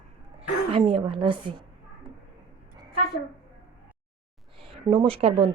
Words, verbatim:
আমিও ভালো আছি। নমস্কার বন্ধু।